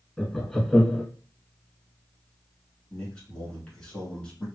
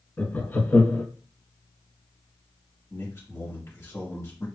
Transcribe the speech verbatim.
Next moment, he saw one spring